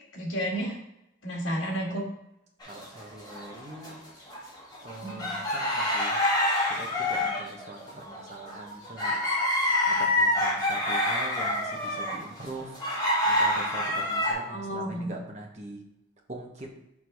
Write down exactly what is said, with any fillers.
kerjaannya? Penasaran aku. Kalau sehari-hari uh, sama sih, kita tidak ada sesuatu permasalahan, misalnya ada suatu hal yang masih bisa diimprove, atau ada suatu permasalahan yang selama ini nggak pernah diungkit